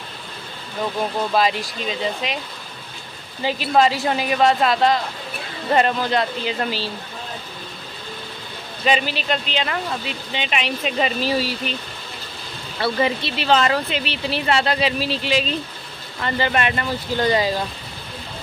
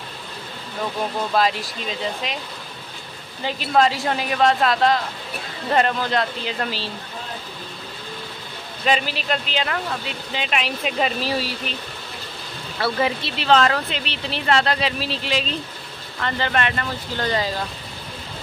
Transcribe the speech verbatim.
लोगों को बारिश की वजह से, लेकिन बारिश होने के बाद ज़्यादा गर्म हो जाती है ज़मीन, गर्मी निकलती है ना। अब इतने टाइम से गर्मी हुई थी, अब घर की दीवारों से भी इतनी ज़्यादा गर्मी निकलेगी, अंदर बैठना मुश्किल हो जाएगा।